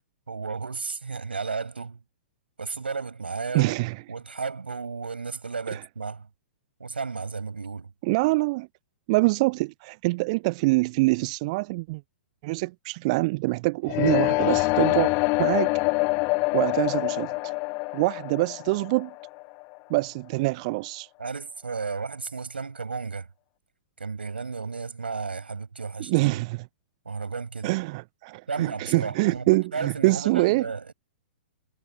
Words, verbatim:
هو بص يعني على قده، بس ضربت معاه و... واتحب والناس كلها بقت تسمعه، وسمع زي ما بيقولوا. لا لا، ما بالظبط. انت انت في ال... في ال... في الصناعات الميوزك بشكل عام، انت محتاج اغنيه واحده بس تضرب معاك وهتلاقي نفسك وصلت. واحده بس تظبط، بس انت هناك خلاص. عارف آه، واحد اسمه اسلام كابونجا، كان بيغني اغنيه اسمها يا حبيبتي وحشتيني، مهرجان كده. سمع بصراحه، انا ما كنتش عارف ان هو اسمه ده ايه؟ ال-